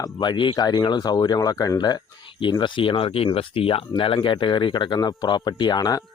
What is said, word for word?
വഴി കാര്യങ്ങളും സൗകര്യങ്ങളൊക്കെ ഉണ്ട്. ഇൻവെസ്റ്റ് ചെയ്യണവർക്ക് ഇൻവെസ്റ്റ് ചെയ്യാം. നിലം കയറ്റി കയറി കിടക്കുന്ന പ്രോപ്പർട്ടിയാണ്.